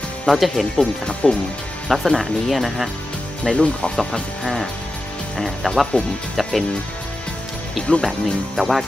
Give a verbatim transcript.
เราจะเห็นปุ่มสามปุ่มลักษณะนี้นะฮะในรุ่นของสองพันสิบห้าอ่าแต่ว่าปุ่มจะเป็นอีกรูปแบบหนึ่งแต่ว่า